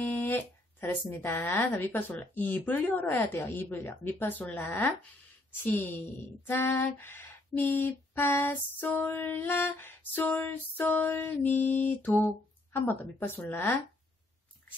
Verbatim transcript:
잘했습니다. 자, 미파솔라. 입을 열어야 돼요. 입을 열. 미파솔라. 시작. 미파솔라 솔솔미도. 한 번 더. 미파솔라.